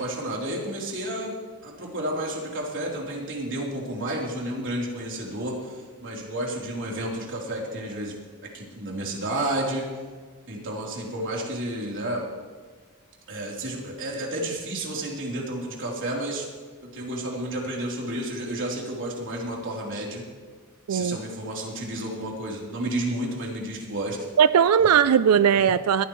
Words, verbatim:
apaixonado. E aí eu comecei a, a procurar mais sobre café, tentar entender um pouco mais. Não sou nenhum grande conhecedor, mas gosto de ir num evento de café que tem às vezes aqui na minha cidade. Então, assim, por mais que, né, é, seja, é até difícil você entender tanto de café, mas eu tenho gostado muito de aprender sobre isso. Eu já, eu já sei que eu gosto mais de uma torra média. Hum. Se isso é uma informação que te diz alguma coisa, não me diz muito, mas me diz que gosta. Não é tão amargo, né? A torra